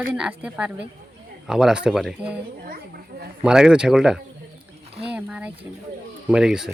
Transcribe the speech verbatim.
দিন আসতে পারবে, আবার আসতে পারে। হ্যাঁ। মারা গেছে ছাগলটা? হ্যাঁ মারা গেছে। মারা গেছে।